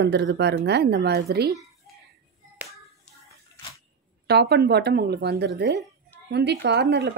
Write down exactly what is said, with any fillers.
வந்துருது பாருங்க. இந்த மாதிரி டாப் அண்ட் பாட்டம் உங்களுக்கு வந்துருது. முந்தி கார்னரில்